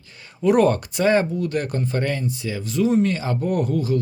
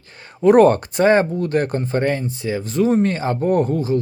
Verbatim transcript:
Урок – це буде конференція в Zoom або Google